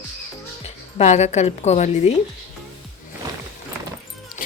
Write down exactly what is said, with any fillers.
బాగా కలుపుకోవాలి ఇది.